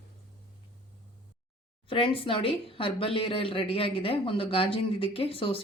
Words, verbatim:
Friends ನೋಡಿ herbal hair oil ರೆಡಿಯಾಗಿದೆ. ಒಂದು ಗಾಜಿಂದ ಇದಕ್ಕೆ ಸೋಸಿ